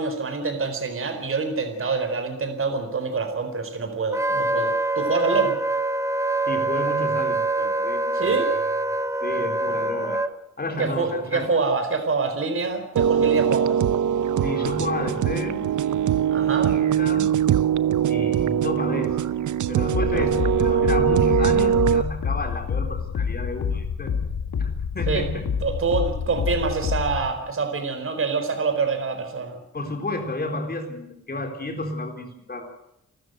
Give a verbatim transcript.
los que me han intentado enseñar y yo lo he intentado, de verdad, lo he intentado con todo mi corazón, pero es que no puedo, no puedo. ¿Tú juegas al LoL? Sí, jugué muchos años. ¿Sí? Sí, es como la droga. Ahora ¿Qué, ju ¿Qué jugabas? ¿Qué jugabas? ¿Línea? ¿Qué línea jugabas? Sí, yo jugaba de C. Ajá. Y toca vez. Pero después de eso, era muchos años que sacaba la peor personalidad de uno, ¿viste? Sí, tú confirmas esa, esa opinión, ¿no? Que el LoL saca lo peor de cada persona. Por supuesto, había partidas que iba quietos a la insultar.